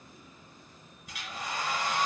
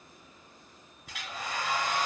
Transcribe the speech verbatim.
(no speech)